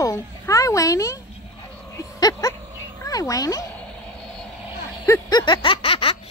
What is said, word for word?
Oh, hi, Wayne. Hi, Wayne.